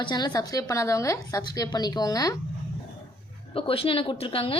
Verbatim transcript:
சேனலை சப்ஸ்கிரைப் பண்ணாதவங்க சப்ஸ்கிரைப் பண்ணிக்கோங்க. இப்போ क्वेश्चन என்ன கொடுத்திருக்காங்க,